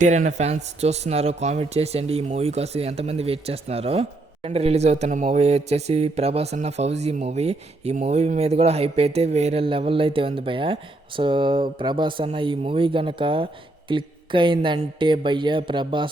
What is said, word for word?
అన్న ఫ్యాన్స్ చూస్తున్నారో కామెంట్ చేసేయండి. ఈ మూవీ కోసం ఎంతమంది వెయిట్ చేస్తున్నారో. అండ్ రిలీజ్ అవుతున్న మూవీ వచ్చేసి ప్రభాస్ అన్న ఫౌజీ మూవీ. ఈ మూవీ మీద కూడా హైప్ అయితే వేరే లెవెల్లో అయితే ఉంది భయ్య. సో ప్రభాస్ అన్న ఈ మూవీ కనుక క్లిక్ అయిందంటే భయ్య ప్రభాస్